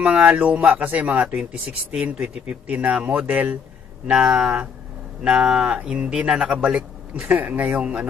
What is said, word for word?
Mga luma kasi mga twenty sixteen, twenty fifteen na model na na hindi na nakabalik ngayong ano